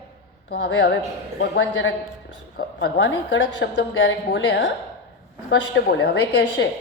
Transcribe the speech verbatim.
તો હવે હવે ભગવાન જરાક ભગવાને કડક શબ્દોમાં ક્યારેક બોલે, હા સ્પષ્ટ બોલે. હવે કહેશે